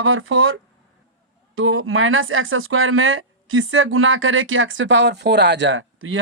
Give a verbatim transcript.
power four, तो minus x square में किससे गुना करें कि एक्स पे पावर फोर आ जाए, तो ये